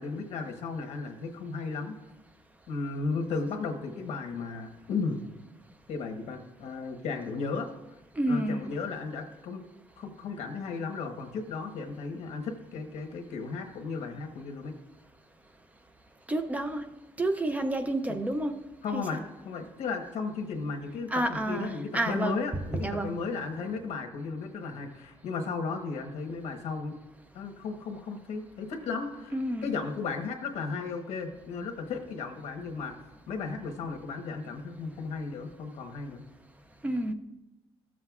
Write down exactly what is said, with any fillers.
Anh viết ra về sau này anh lại thấy không hay lắm. Uhm, từ bắt đầu từ cái bài mà cái bài gì ta à, Chàng Bộ Nhớ ừ. à, Chàng Bộ Nhớ là anh đã không không không cảm thấy hay lắm rồi. Còn trước đó thì anh thấy anh thích cái cái cái kiểu hát cũng như bài hát của Genomics. Trước đó trước khi tham gia chương trình đúng không? Không không phải, không phải, tức là trong chương trình mà những cái tập à, à, kia, những cái tập à, mới á, những dạ, tập vâng. mới là anh thấy mấy cái bài của Genomics rất là hay. Nhưng mà sau đó thì anh thấy mấy bài sau không không không thấy, thấy thích lắm. Ừ. Cái giọng của bạn hát rất là hay, ok, nên rất là thích cái giọng của bạn, nhưng mà mấy bài hát về sau này của bạn thì anh cảm thấy không hay nữa, không còn hay nữa. Ừ.